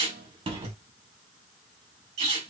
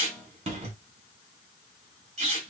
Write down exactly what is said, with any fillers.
(no speech)